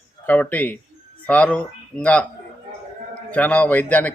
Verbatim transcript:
కాబట్టి సారు ఇంకా చాలా వైద్యాన్ని